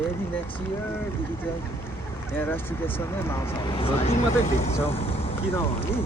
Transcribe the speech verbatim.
Maybe next year, D B J, यहाँ राष्ट्रिय सङ्घै लाउँछ। तिन मात्रै भेट्छौँ किनभने